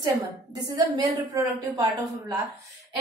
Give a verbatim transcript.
stamen. This is the male reproductive part of a flower.